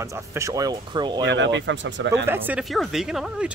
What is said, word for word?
a fish oil or krill oil. Yeah, that'd be from some sort of But animal. That said, if you're a vegan, I'm not really